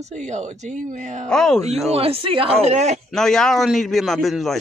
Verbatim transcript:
See your Gmail. Oh, you no. want to see all oh. of that? No, y'all don't need to be in my business like